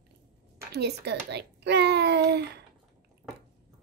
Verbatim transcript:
This goes like red.